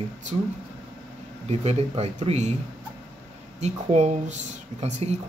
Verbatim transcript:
two divided by three equals, we can say equals